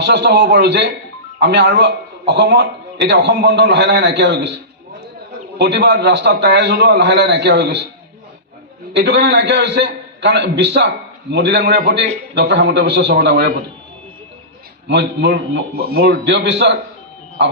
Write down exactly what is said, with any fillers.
আশ্বস্ত হ'ব পাৰোঁ যে আমি আৰু অসমত এতিয়া অসম বন্ধ লাহে লাহে নাইকিয়া হৈ গৈছে, প্ৰতিবাদ ৰাস্তাত টায়াৰ জ্বলোৱা লাহে লাহে নাইকিয়া হৈ গৈছে। এইটো কাৰণে নাইকিয়া হৈছে কাৰণ বিশ্বাস মোদী ডাঙৰীয়াৰ প্ৰতি, ডক্টৰ হিমন্ত বিশ্ব শৰ্মা ডাঙৰীয়াৰ প্ৰতি। মই মোৰ মোৰ দৃঢ় বিশ্বাস